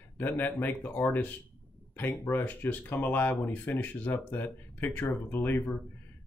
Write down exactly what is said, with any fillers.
Doesn't that make the artist's paintbrush just come alive when he finishes up that picture of a believer?